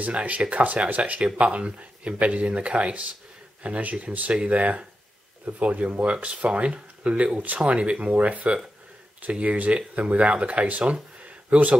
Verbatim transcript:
isn't actually a cutout, it's actually a button embedded in the case. And as you can see there, the volume works fine. A little tiny bit more effort to use it than without the case on. We also